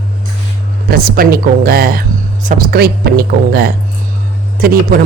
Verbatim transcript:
Press பண்ணிக்கோங்க, subscribe பண்ணிக்கோங்க. சரி, இப்போ